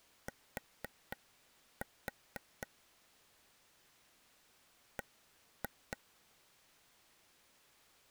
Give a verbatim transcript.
(no speech)